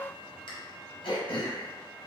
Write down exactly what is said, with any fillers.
(no speech)